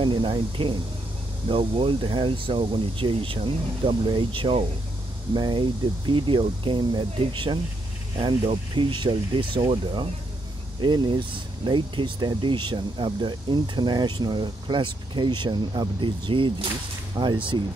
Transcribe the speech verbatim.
twenty nineteen, the World Health Organization, W H O, made video game addiction an official disorder in its latest edition of the International Classification of Diseases, I C